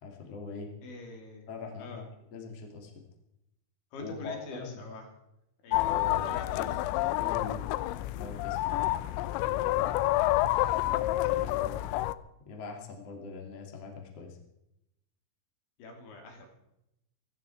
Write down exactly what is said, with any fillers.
عارف اللي هو ايه، إيه. صرح قال اه لازم شيء اسود. هو انت كلية ايه ومؤخرا اصلا؟ هو ايه جامعة ايه؟ مواد اسود، يبقى احسن برضه لان هي سمعتها مش كويسه. يا عم احلى